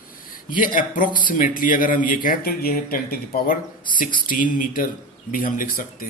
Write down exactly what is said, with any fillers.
ये अप्रोक्सीमेटली अगर हम ये कहें तो ये ten to the power sixteen metre भी हम लिख सकते हैं।